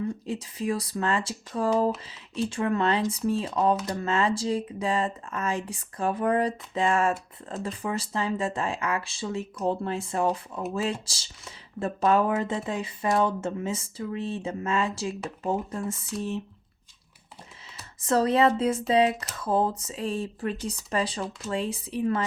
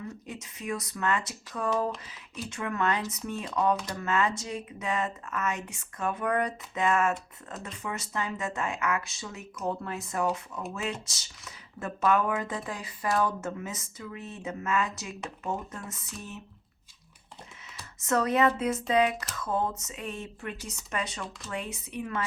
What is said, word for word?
It feels magical. It reminds me of the magic that I discovered that the first time that I actually called myself a witch. The power that I felt, the mystery, the magic, the potency. So yeah, this deck holds a pretty special place in my